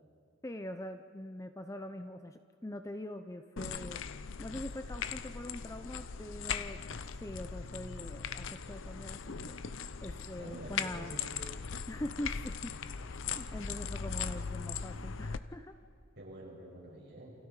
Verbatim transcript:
Sí, o sea, me pasó lo mismo. O sea, yo no te digo que fue, no sé si fue causante por un trauma, pero sí, o sea, soy asexual también, así que es, eh, fue una- entonces fue como una decisión más fácil. Qué bueno, qué bueno. Y, ¿eh?